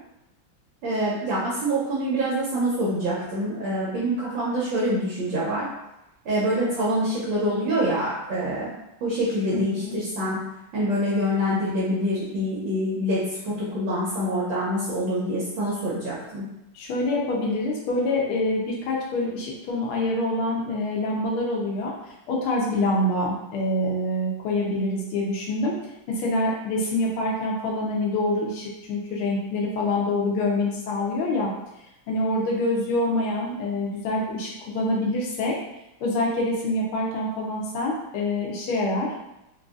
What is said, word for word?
Eee, ya, aslında o konuyu biraz da sana soracaktım. Eee, benim kafamda şöyle bir düşünce var. Eee, böyle tavan ışıkları oluyor ya, eee, o şekilde değiştirsem, hani, böyle yönlendirilebilir bir, iii, led spotu kullansam orada nasıl olur diye sana soracaktım. Şöyle yapabiliriz, böyle, eee, birkaç böyle ışık tonu ayarı olan, eee, lambalar oluyor. O tarz bir lamba, eee, koyabiliriz diye düşündüm. Mesela resim yaparken falan, hani, doğru ışık çünkü renkleri falan doğru görmeni sağlıyor ya, hani, orada göz yormayan, eee, güzel bir ışık kullanabilirsek özellikle resim yaparken falan sen, eee, işe yarar.